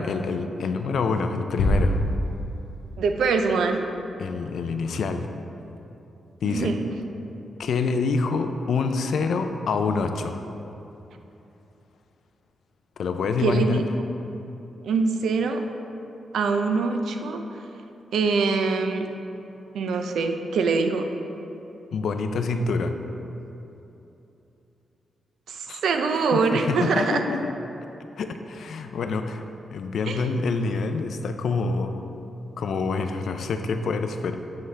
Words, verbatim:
El, el, el número uno, el primero, The first one. el, el inicial. Dice, ¿qué le dijo un cero a un ocho? ¿Te lo puedes ¿Qué le imaginar? dijo? Un cero a un ocho. Eh, no sé, ¿qué le dijo? Un bonito cinturón. Según. Bueno, viendo el, el nivel, está como, como bueno, no sé qué puede esperar.